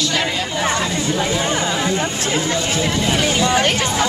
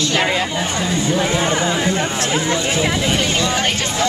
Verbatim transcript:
area.